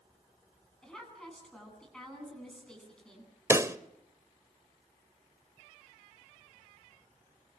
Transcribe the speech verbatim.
At half past twelve, the Allens and Miss Stacy came.